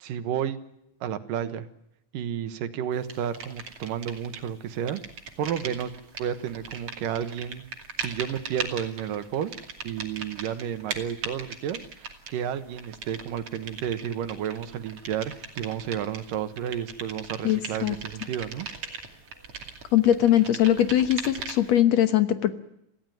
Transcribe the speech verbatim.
si voy a la playa y sé que voy a estar como que tomando mucho, lo que sea, por lo menos voy a tener como que alguien, si yo me pierdo en el alcohol y ya me mareo y todo lo que quiera, que alguien esté como al pendiente de decir, bueno, vamos a limpiar y vamos a llevar a nuestra basura y después vamos a reciclar en ese Exacto. sentido, ¿no? Completamente. O sea, lo que tú dijiste es súper interesante